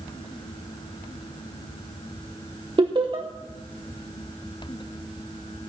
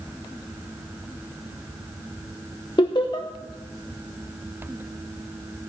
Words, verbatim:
(no speech)